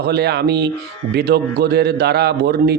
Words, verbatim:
তাহলে আমি বেদজ্ঞদের দ্বারা বর্ণিত